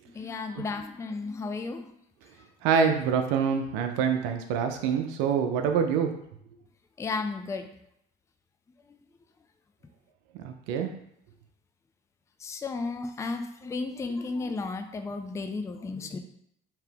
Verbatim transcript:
Yeah, good afternoon. How are you? Hi, good afternoon. I'm fine. Thanks for asking. So, what about you? Yeah, I'm good. Okay. So, I've been thinking a lot about daily routines.